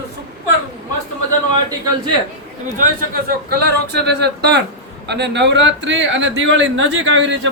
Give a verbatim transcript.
Super મસ્ત મજાનો article છે, તમે જોઈ શકો છો. કલર ઓક્સિડાઇઝર ત્રણ અને નવરાત્રી અને દિવાળી નજીક આવી રહી છે.